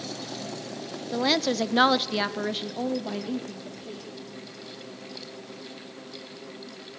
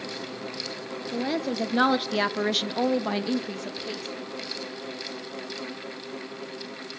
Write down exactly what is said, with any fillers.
The Lancers acknowledged the apparition only by an increase of pace.